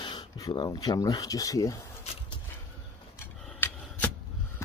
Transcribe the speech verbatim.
Put that on camera just here.